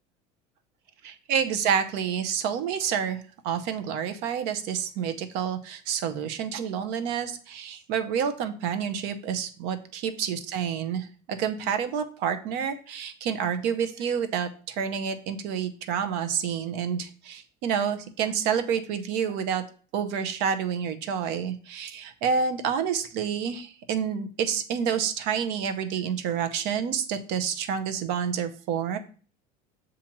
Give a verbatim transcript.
Exactly. Soulmates are often glorified as this mythical solution to loneliness, but real companionship is what keeps you sane. A compatible partner can argue with you without turning it into a drama scene and, you know, can celebrate with you without overshadowing your joy. And honestly, in it's in those tiny everyday interactions that the strongest bonds are formed.